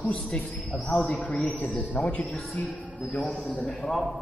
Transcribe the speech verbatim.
acoustics of how they created this. And I want you to just see the dome in the mihrab.